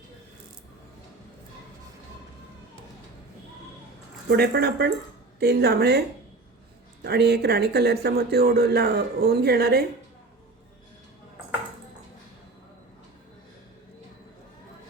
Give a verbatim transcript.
पुढे पण आपण तीन जांभळे आणि एक राणी कलरचा मोती ओढून ओवून घेणार आहे.